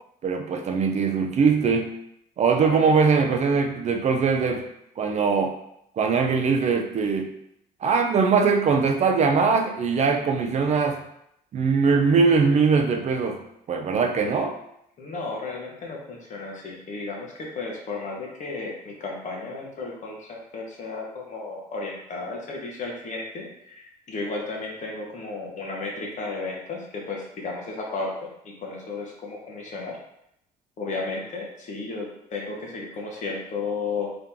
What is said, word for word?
pero pues también tiene su chiste. ¿O tú cómo ves en la cuestión del de call center cuando, cuando alguien dice, este, ah, nomás es contestar llamadas y ya comisionas miles, miles de pesos? Pues, ¿verdad que no? No, realmente no funciona así. Y digamos que pues por más de que mi campaña dentro del call center sea como orientada al servicio al cliente, yo igual también tengo como una métrica de ventas que pues digamos es aparte y con eso es como comisionar. Obviamente, sí, yo tengo que seguir como cierto